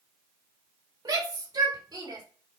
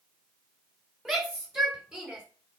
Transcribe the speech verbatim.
Mister Penis,